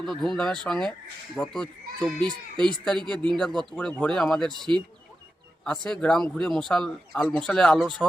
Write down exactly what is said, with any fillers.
ধুমধামের সঙ্গে গত চব্বিশ তেইশ তারিখে দিনরাত গত করে ভোরে আমাদের শিব আসে গ্রাম ঘুরে মশাল আল মশালের আলোর সহ